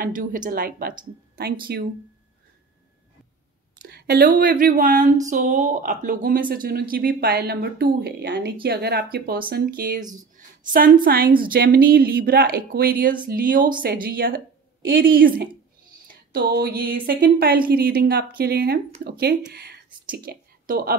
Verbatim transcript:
and do hit a like button. Thank you. Hello everyone. सो आप लोगों में से जिन्हों की भी पायल नंबर टू है, यानी कि अगर आपके पर्सन के सन साइंस जेमिनी, लीब्रा, एक्वेरियस, लियो, सेजी या एरीज हैं, तो ये सेकंड पायल की रीडिंग आपके लिए है. ओके, ठीक है. तो अब